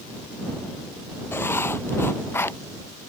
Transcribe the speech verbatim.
(no speech)